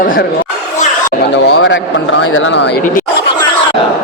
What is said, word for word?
இருக்கும். கொஞ்சம் over act பண்ணுறான். இதெல்லாம் நான் எடிட்டிங்